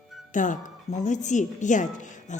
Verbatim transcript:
Так, молодці, п'ять. А